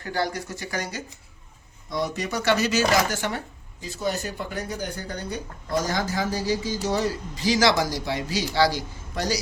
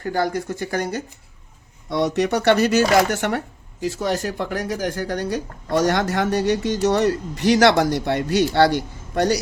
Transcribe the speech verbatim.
फिर डाल के इसको चेक करेंगे। और पेपर कभी भी डालते समय इसको ऐसे पकड़ेंगे तो ऐसे करेंगे और यहाँ ध्यान देंगे कि जो है भी ना बनने पाए, भी आगे पहले